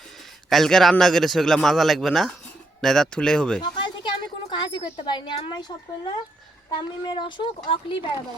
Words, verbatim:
কালকে রান্না করেছো, এগুলো মজা লাগবে না, নেদার থুলে হবে। সকাল থেকে আমি কোনো কাজই করতে পারিনি, আম্মাই সব করলো। তামিমের অসুখ, অকলি বেড়া বেড়া